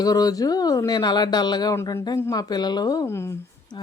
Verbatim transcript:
ఒక రోజు నేను అలా డల్గా ఉంటుంటే మా పిల్లలు